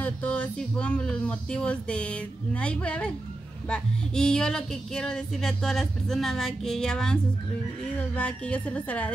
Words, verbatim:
Todo así, pongamos los motivos de... Ahí voy a ver. Va. Y yo lo que quiero decirle a todas las personas, va, que ya van suscribidos, va, que yo se los agradezco.